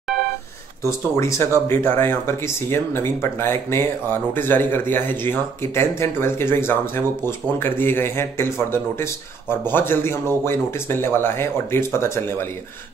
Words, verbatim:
दोस्तों उड़ीसा का अपडेट आ रहा है यहाँ पर कि सीएम नवीन पटनायक ने नोटिस जारी कर दिया है। जी हाँ, कि टेंथ एंड ट्वेल्थ के जो एग्जाम्स हैं वो पोस्टपोन कर दिए गए हैं टिल फर्दर नोटिस, और बहुत जल्दी हम लोगों को ये नोटिस मिलने वाला है और डेट्स पता चलने वाली है।